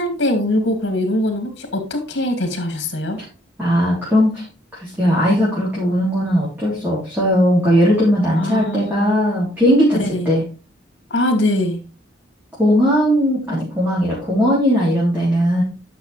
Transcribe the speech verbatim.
때 울고 그럼 이런 거는 혹시 어떻게 대처하셨어요? 아, 그럼, 글쎄요. 아이가 그렇게 우는 거는 어쩔 수 없어요. 그러니까 예를 들면 난차할 아, 때가 비행기 탔을 네. 때, 아, 네. 공항, 아니, 공항이라 공원이나 이런 데는